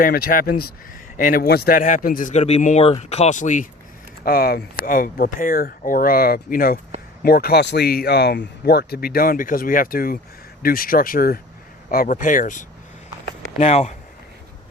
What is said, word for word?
damage happens, and it, once that happens, it's going to be more costly uh, uh, repair or uh, you know, more costly um, work to be done because we have to do structure uh, repairs. Now,